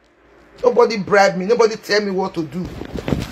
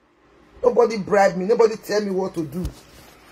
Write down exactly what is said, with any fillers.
Nobody bribe me. Nobody tell me what to do.